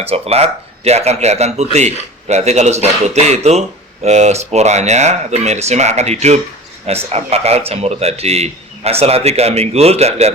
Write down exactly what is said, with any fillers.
coklat, dia akan kelihatan putih. Berarti kalau sudah putih itu e, sporanya atau merisema akan hidup. Nah, apakah jamur tadi. Nah, setelah tiga minggu sudah kelihatan